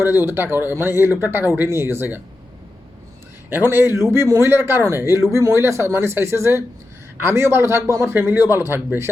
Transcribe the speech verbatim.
ওদের টাকা মানে এই লোকটা টাকা উঠে নিয়ে গেছে গা। এখন এই লুবি মহিলার কারণে এই লুবি মহিলা মানে চাইছে যে আমিও ভালো থাকবো, আমার ফ্যামিলিও ভালো থাকবে।